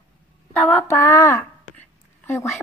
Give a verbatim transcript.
Tahu apa? Ayo gue